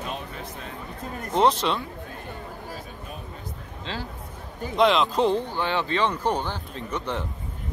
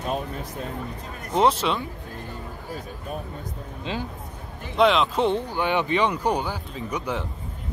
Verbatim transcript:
Darkness then. Awesome. What is it? Darkness then. Yeah. They are cool. They are beyond cool. They have been good there.